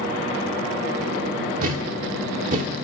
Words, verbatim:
(no speech)